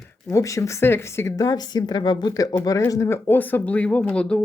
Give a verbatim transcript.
В общем, все як завжди, всім треба бути обережними, особливо молодого